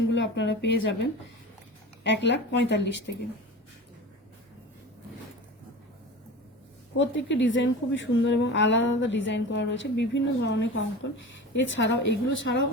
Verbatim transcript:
গুলো আপনারা পেয়ে যাবেন এক লাখ পঁয়তাল্লিশ থেকে। প্রত্যেকটি ডিজাইন খুবই সুন্দর এবং আলাদা আলাদা ডিজাইন করা রয়েছে, বিভিন্ন ধরনের কঙ্কন। এছাড়াও এগুলো ছাড়াও